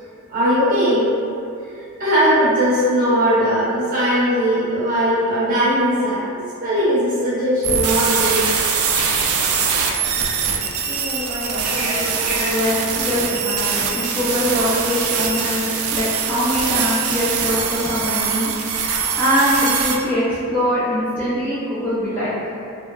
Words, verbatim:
Are you okay? I would just nod uh, silently while uh, dying inside. Spelling is such a small thing. Yes, just imagine. Google always comments that how many times you have worked on my knee. And if we explore instantly, Google be like,